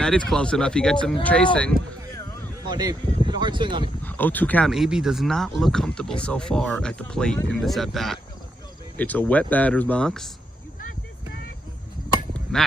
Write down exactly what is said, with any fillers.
That is close enough. He gets him chasing. Come on, Dave. Get a hard swing on it. oh two count. A B does not look comfortable so far at the plate in this at bat. It's a wet batter's box.